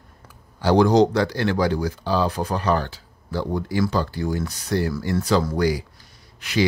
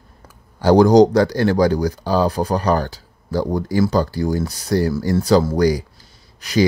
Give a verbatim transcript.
I would hope that anybody with half of a heart that would impact you in same in some way, shape,